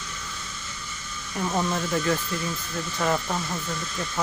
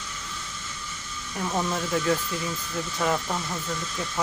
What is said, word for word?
Hem onları da göstereyim size, bu taraftan hazırlık yapar.